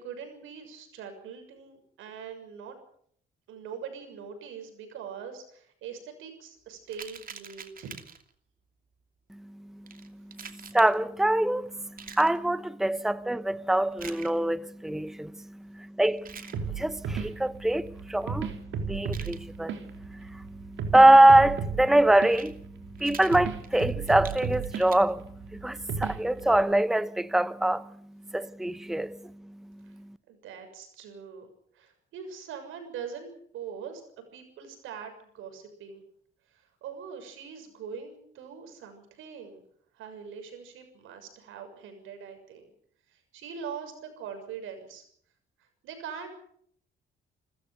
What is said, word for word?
couldn't be struggling and not nobody noticed because aesthetics stayed neat. Sometimes I want to disappear without no explanations. Like, just take a break from being reachable. But then I worry people might think something is wrong because silence online has become a suspicious. That's true. If someone doesn't post, uh, people start gossiping. Oh, she's going through something. Her relationship must have ended, I think. She lost the confidence. They can't